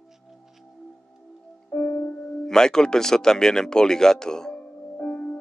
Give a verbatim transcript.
Michael pensó también en Paul y Gato.